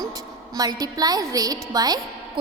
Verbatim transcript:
multiply rate by